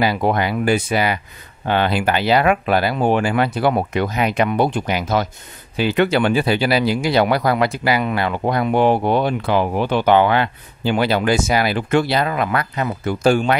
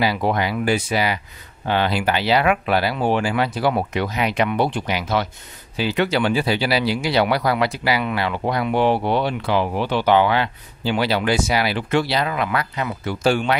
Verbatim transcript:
năng của hãng đê xê a à, hiện tại giá rất là đáng mua này, chỉ có một triệu hai trăm bốn mươi ngàn thôi. Thì trước giờ mình giới thiệu cho anh em những cái dòng máy khoan ba chức năng nào là của Hanbo, của Inco, của Total ha. Nhưng mà cái dòng đê xê a này lúc trước giá rất là mắc ha, một triệu tư mấy.